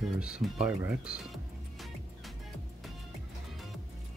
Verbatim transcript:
There's some Pyrex.